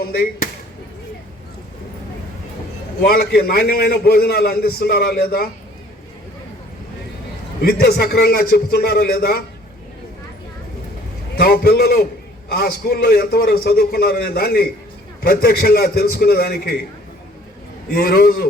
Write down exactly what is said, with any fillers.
ఉంది. వాళ్ళకి నాణ్యమైన భోజనాలు అందిస్తున్నారా లేదా, విద్య సక్రమంగా చెప్తున్నారా లేదా, తమ పిల్లలు ఆ స్కూల్లో ఎంతవరకు చదువుకున్నారనే దాన్ని ప్రత్యక్షంగా తెలుసుకునే దానికి ఈరోజు